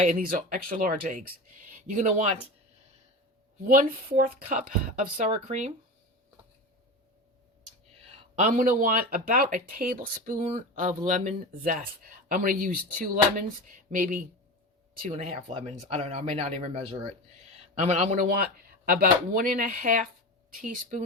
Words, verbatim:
And these are extra large eggs. You're going to want one fourth cup of sour cream. I'm going to want about a tablespoon of lemon zest. I'm going to use two lemons, maybe two and a half lemons. I don't know. I may not even measure it. I'm going to, I'm going to want about one and a half teaspoons